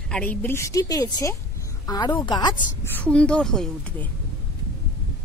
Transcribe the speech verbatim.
আর এই বৃষ্টি পেয়েছে আরো গাছ সুন্দর হয়ে উঠবে।